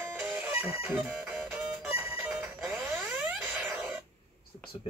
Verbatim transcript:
Okay. Das looks a bit